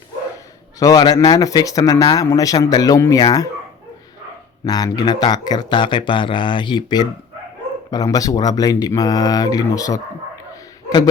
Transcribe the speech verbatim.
So ara na na-fix na na muna siyang dalomya. Nan ginataker-take para hipid. Parang basura bala hindi maglinosot.